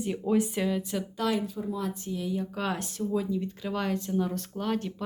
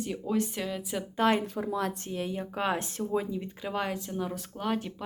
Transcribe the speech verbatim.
Ось це та інформація, яка сьогодні відкривається на розкладі.